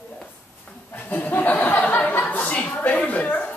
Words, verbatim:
She's famous.